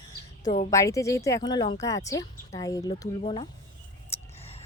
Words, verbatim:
তো বাড়িতে যেহেতু এখনও লঙ্কা আছে তাই এগুলো তুলবো না।